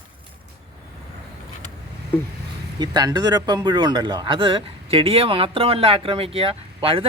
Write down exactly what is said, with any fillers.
ഈ തണ്ടുതുരപ്പൻ പുഴു ഉണ്ടല്ലോ, അത് ചെടിയെ മാത്രമല്ല ആക്രമിക്കുക, വഴുത